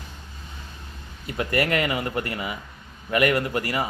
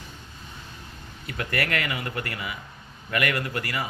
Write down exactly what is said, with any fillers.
இப்போ தேங்காய் எண்ணெய் வந்து பார்த்திங்கன்னா விலை வந்து பார்த்திங்கன்னா